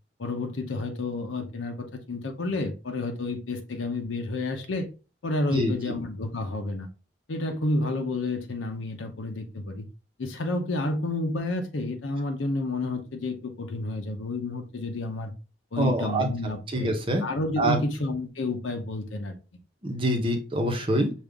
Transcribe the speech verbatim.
পরবর্তীতে হয়তো অ কেনার কথা চিন্তা করলে পরে হয়তো ওই পেজ থেকে আমি বের হয়ে আসলে পরে আর ওই জি, পেজে জি। আমার ঢোকা হবে না। এটা খুবই ভালো বলেছেন, আমি এটা করে দেখতে পারি। এছাড়াও কি আর কোন উপায় আছে? এটা আমার জন্য মনে হচ্ছে যে একটু কঠিন হয়ে যাবে। ওই মুহূর্তে যদি আমার ও ওইটা মনে আচ্ছা না ঠিক পড়ে। আছে। আরো যদি আর কিছু আমাকে উপায় বলতেন আরকি। জি, জি অবশ্যই।